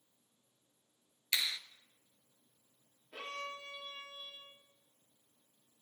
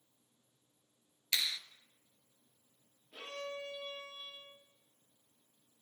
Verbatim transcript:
(no speech)